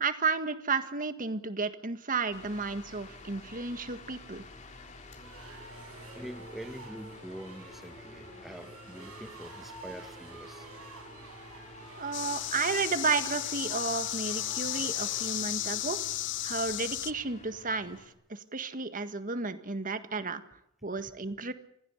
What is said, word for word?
I find it fascinating to get inside the minds of influential people. Any any book one recently, I have been looking for inspired figures. Uh, I read a biography of Marie Curie a few months ago. Her dedication to science, especially as a woman in that era, was incredible.